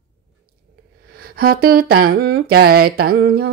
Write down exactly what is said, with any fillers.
họ tư tặng chạy tặng nhau